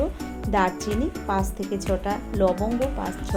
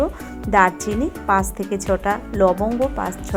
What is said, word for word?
দারচিনি, পাঁচ থেকে ছটা লবঙ্গ, পাঁচ ছ